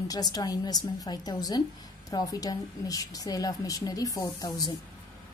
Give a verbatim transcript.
interest on investment five thousand, profit on sale of machinery four thousand.